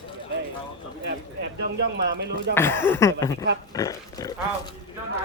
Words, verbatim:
แอบแอบย่องย่องมาไม่รู้ย่องมาสวัสดีครับ